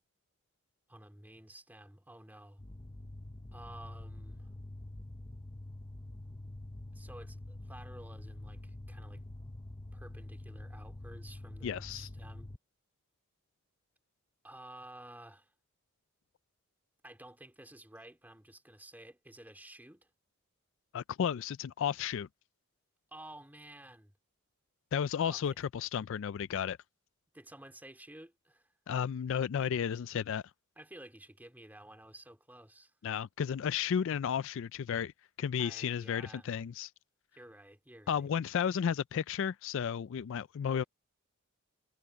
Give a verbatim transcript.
on a main stem. Oh no. Um, so it's lateral as in like kind of like perpendicular outwards from the yes. stem. Uh, I don't think this is right, but I'm just gonna say it. Is it a shoot? Uh, close. It's an offshoot. Oh man. That was also oh. a triple stumper. Nobody got it. Did someone say shoot? Um, no, no idea. It doesn't say that. I feel like you should give me that one. I was so close. No, because a shoot and an offshoot are two very can be I, seen as yeah. very different things. You're right. You're right. Uh, one thousand has a picture, so we might we might